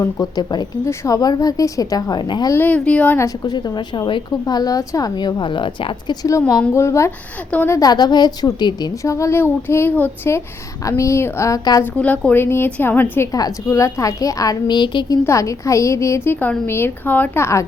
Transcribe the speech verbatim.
করতে পারে, কিন্তু সবার ভাগে সেটা হয় না। হ্যালো এভরিওয়ান, আশা করছি তোমরা সবাই খুব ভালো আছো, আমিও ভালো আছি। আজকে ছিল মঙ্গলবার, তোমাদের দাদা ভাইয়ের ছুটির দিন। সকালে উঠেই হচ্ছে আমি কাজগুলা করে নিয়েছি, আমার যে কাজগুলা থাকে, আর মেয়েকে কিন্তু আগে খাইয়ে দিয়েছি, কারণ মেয়ের খাওয়াটা আগে।